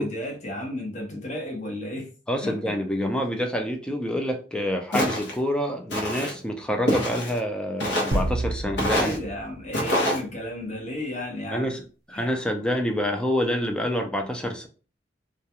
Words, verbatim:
فيديوهات يا عم، أنت بتتراقب والّا إيه؟ آه صدّقني بيجمّعوا فيديوهات على اليوتيوب يقول لك حجز كورة لناس متخرّجة بقى لها أربعتاشر سَنة، ده إيه أنا. ده يا عم، إيه يا عم الكلام ده، ليه يعني يا أنا عم؟ ص أنا صدّقني بقى هو ده اللي بقى له أربعتاشر س